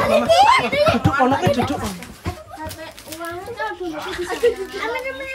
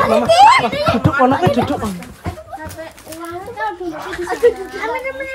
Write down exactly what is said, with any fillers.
Mama, duduk, duduk, duduk.